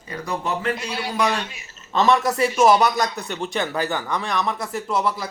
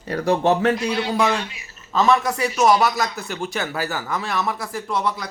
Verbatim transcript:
এটা তো গভর্নমেন্ট এইরকম ভাবে আমার কাছে একটু অবাক লাগতেছে, বুঝছেন ভাইজান, আমি আমার কাছে একটু অবাক লাগতেছে।